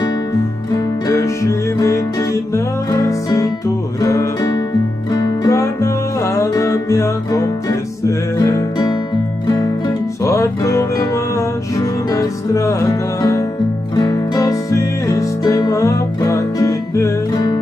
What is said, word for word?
Deixe-me na cintura pra nada me acontecer. Sorte o meu macho na estrada, no sistema patinê.